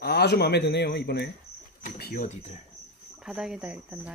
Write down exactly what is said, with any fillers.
아주 마음에 드네요. 이번에 이 비어디들 바닥에다 일단 놔.